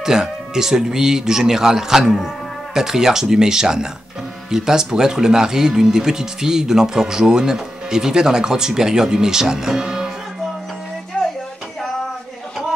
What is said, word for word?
est celui du général Hanwu, patriarche du Meishan. Il passe pour être le mari d'une des petites filles de l'empereur jaune et vivait dans la grotte supérieure du Meishan.